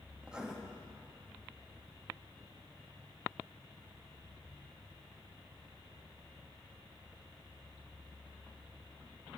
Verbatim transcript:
(no speech)